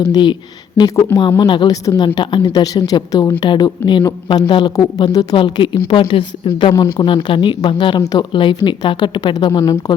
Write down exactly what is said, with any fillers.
ఉంది. నీకు మా అమ్మ నగలిస్తుందంట అని దర్శన్ చెప్తూ ఉంటాడు. నేను బంధాలకు బంధుత్వాలకి ఇంపార్టెన్స్ ఇద్దామనుకున్నాను, కానీ బంగారంతో లైఫ్ని తాకట్టు పెడదామని అనుకో